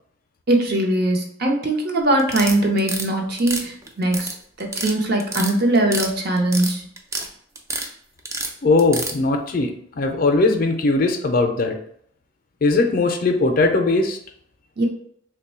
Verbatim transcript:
It really is. I'm thinking about trying to make gnocchi next. That seems like another level of challenge. Oh, gnocchi. I've always been curious about that. Is it mostly potato based? Yep.